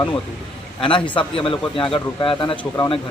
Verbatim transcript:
હતું એના હિસાબથી અમે લોકો ત્યાં આગળ રોકાયા હતા અને છોકરાઓને